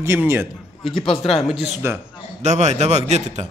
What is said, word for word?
Другим нет. Иди поздравим, иди сюда. Давай, давай, где ты-то?